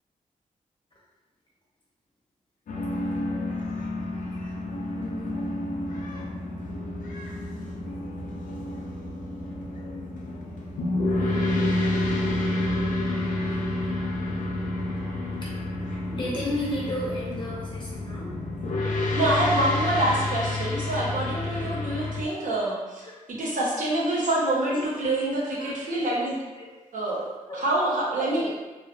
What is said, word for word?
Do you think we need to end the session now? Yeah, I have one more last question. So, according to you, do you think uh, it is sustainable for women to play in the cricket field? I mean, uh, how, how? I mean,